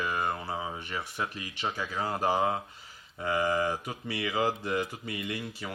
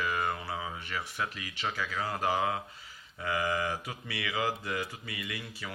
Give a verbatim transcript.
Euh, on a, j'ai refait les chocs à grandeur. Euh, toutes mes rods, euh, toutes mes lignes qui ont